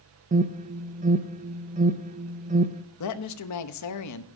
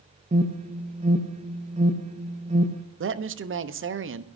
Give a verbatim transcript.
Let Mister Mangasarian